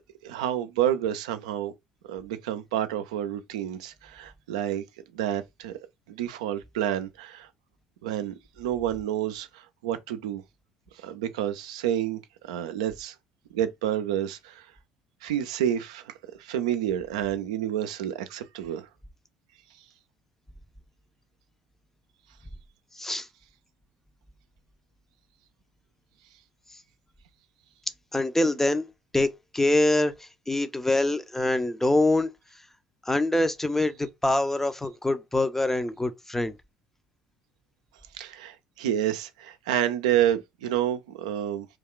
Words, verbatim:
how burgers somehow uh, become part of our routines, like that uh, default plan when no one knows what to do, uh, because saying uh, let's get burgers feels safe, uh, familiar, and universal acceptable. Until then, take care, eat well, and don't underestimate the power of a good burger and good friend. Yes, and uh, you know, um